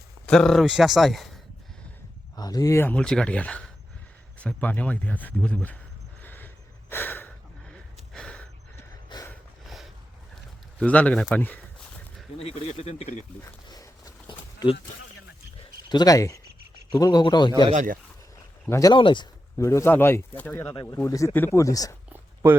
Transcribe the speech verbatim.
तर विषय असा आहे, आली अमोलची गाडी घ्यायला. साहेब पाण्या माहिती आज दिवसभर. तुझं झालं का नाही पाणी? इकडे घेतलं तिकडे घेतलं. तू तुझं काय आहे? तू पण गहू कुठं गांजा लावलायस? व्हिडिओ चालू आहे, पोलीस येतील पोलीस.